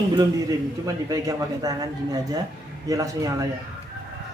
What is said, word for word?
Belum di rem, cuma dipegang pakai tangan gini aja, dia langsung nyala ya.